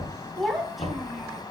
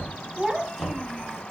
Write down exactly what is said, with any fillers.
Your turn.